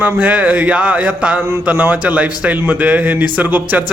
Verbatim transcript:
ma'am हे या या ताण तणावाच्या लाईफस्टाईलमध्ये हे निसर्गोपचारचं